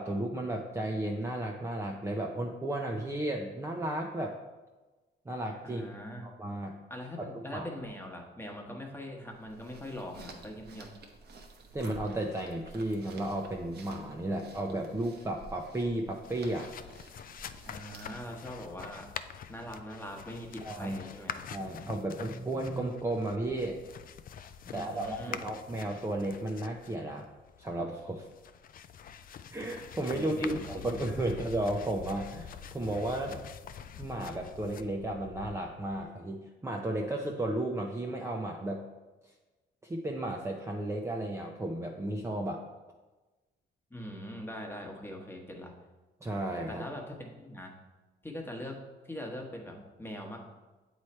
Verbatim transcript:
ตัวลูกมันแบบใจเย็นน่ารักน่ารักเลยแบบอ้วนๆอ่ะพี่น่ารักแบบน่ารักอ่จริงชอาบมากอ่ะแล้วถ้าปัจจุบันแล้วถ้าเป็นแมวล่ะแมวมันก็ไม่ค่อยมันก็ไม่ค่อยร้องนะก็เงียบแต่มันเอาแต่ใจไงพี่มันเราเอาเป็นหมานี่แหละเอาแบบลูกแบบปั๊ปปี้ปั๊ปปี้อ่ะๆอ่าเราชอบบอกว่าน่ารักน่ารักไม่มีพิษใช่ภัยใช่ไหมใช่เอาแบบอ้วนๆกลมๆอ่ะพี่แต่แบบว่าแมวแมวตัวเล็กมันน่าเกลียดอ่ะสำหรับผมผมไม่รู้ที่ของคนอื่นแต่สำหรับผมอ่ะผมมองว่าหมาแบบตัวเล็กๆอะมันน่ารักมากอะพี่หมาตัวเล็กก็คือตัวลูกเนาะพี่ไม่เอาหมาแบบที่เป็นหมาสายพันธุ์เล็กอะไรเงี้ยผมแบบไม่ชอบอะอืมได้ได้โอเคโอเคเก็ตละใช่แต่ครับถ้าแบบถ้าเป็นพี่นะพี่ก็จะเลือกพี่จะเลือกเป็นแบบแมวมาก